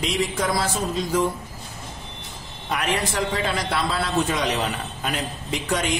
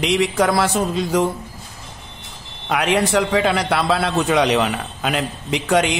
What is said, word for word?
D બીકરમાં શું લીધું? Iron sulphate અને તાંબાના ગૂંચળા લેવાના અને બીકર ઈ